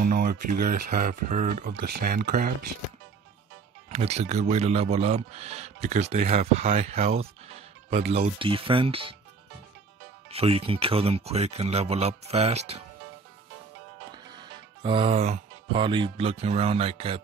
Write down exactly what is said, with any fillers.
I don't know if you guys have heard of the sand crabs. It's a good way to level up because they have high health but low defense, so you can kill them quick and level up fast. Uh, probably looking around like at